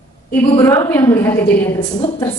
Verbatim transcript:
Ibu beruang yang melihat kejadian tersebut tersebut